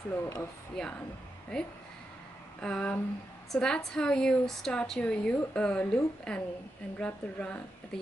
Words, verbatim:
flow of yarn, right? Um, so that's how you start your uh, loop and, and wrap the, the